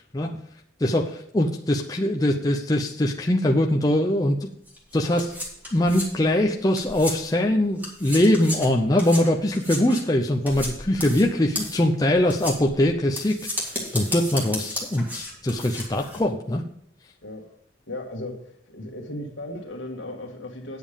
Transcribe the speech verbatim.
Ne? Das, und das, das, das, das klingt ja gut. Und, da, und das heißt, man gleicht das auf sein Leben an, ne? Wenn man da ein bisschen bewusster ist und wenn man die Küche wirklich zum Teil als Apotheke sieht, dann tut man das und das Resultat kommt. Ne? Ja, ja, also finde ich spannend. Und auch auf, auf die